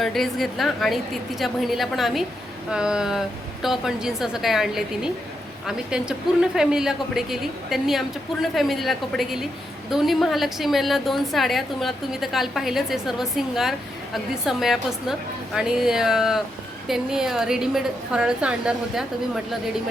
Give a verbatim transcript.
Dress घेतला आणि ती तिच्या बहिणीला पण आम्ही टॉप आणि जीन्स असं काय आणले तिने. आम्ही त्यांच्या पूर्ण फॅमिलीला कपडे केली, त्यांनी आमच्या पूर्ण फॅमिलीला कपडे केली. दोन्ही महालक्ष्मीला दोन साड्या. तुम्हाला तुम्ही तर काल पाहिलंच आहे सर्व सिंगार अगदी समयापासनं. आणि त्यांनी रेडीमेड फराळाचं आणणार होत्या, तर मी म्हटलं रेडीमेड